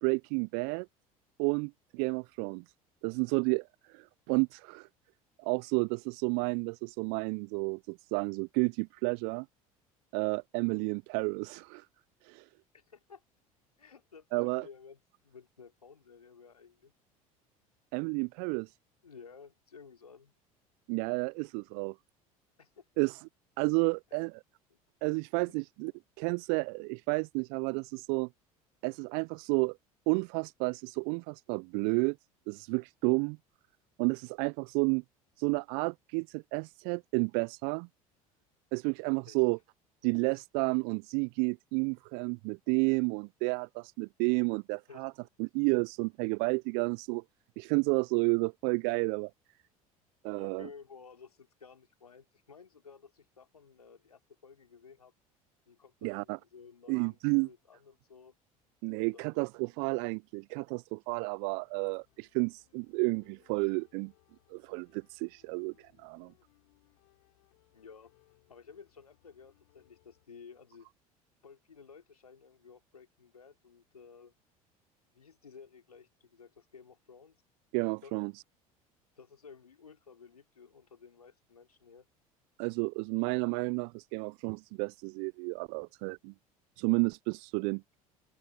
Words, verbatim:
Breaking Bad und Game of Thrones. Das sind so die, und auch so, das ist so mein, das ist so mein, so sozusagen so Guilty Pleasure, äh, Emily in Paris. Das aber mit der Frauenserie wäre eigentlich. Emily in Paris? Ja, ist irgendwie so an. Ja, ist es auch. Ist, also, äh, also ich weiß nicht, kennst du, ich weiß nicht, aber das ist so, es ist einfach so unfassbar, es ist so unfassbar blöd, es ist wirklich dumm und es ist einfach so, ein, so eine Art G Z S Z in besser. Es ist wirklich einfach so, die lästern und sie geht ihm fremd mit dem und der hat was mit dem und der Vater von ihr ist so ein Vergewaltiger und so. Ich finde sowas so, so voll geil, aber äh, okay, boah, das ist jetzt gar nicht meins. Ich meine sogar, dass ich davon äh, die erste Folge gesehen habe. Die kommt dann ja, so neun die, an und so. Nee, katastrophal eigentlich, katastrophal, aber äh, ich finde es irgendwie voll, in, voll witzig, also keine Ahnung. Ja, aber ich habe jetzt schon öfter gehört tatsächlich, dass die, also voll viele Leute scheinen irgendwie auf Breaking Bad und äh, wie hieß die Serie gleich, wie gesagt, das Game of Thrones? Game of Thrones. Das ist irgendwie ultra beliebt unter den meisten Menschen hier. Also, also meiner Meinung nach ist Game of Thrones die beste Serie aller Zeiten. Zumindest bis zu den